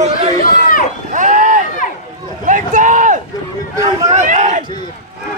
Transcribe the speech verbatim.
Hey! Like that!